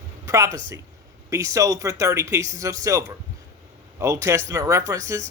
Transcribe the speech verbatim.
Prophecy. Be sold for thirty pieces of silver. Old Testament references.